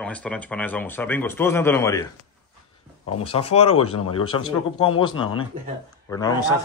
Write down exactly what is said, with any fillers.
Um restaurante para nós almoçar bem gostoso, né, Dona Maria? Vamos almoçar fora hoje, Dona Maria. Hoje você não se preocupa com o almoço, não, né? Hoje nós vamos almoçar